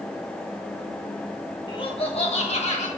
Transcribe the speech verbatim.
(no speech)